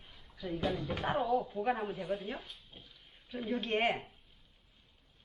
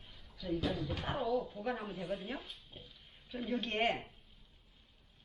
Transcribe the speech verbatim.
그래서 이거는 이제 따로 보관하면 되거든요. 그럼 여기에